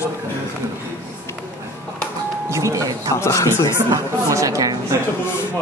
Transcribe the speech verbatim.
指でタッチしていいですか？申し訳ありません。